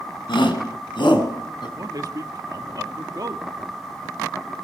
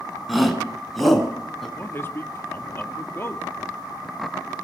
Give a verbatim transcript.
What has become of the goat?